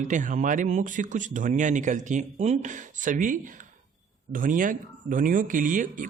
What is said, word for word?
बोलते हैं हमारे मुख से कुछ ध्वनियाँ निकलती हैं, उन सभी ध्वनियाँ ध्वनियों के लिए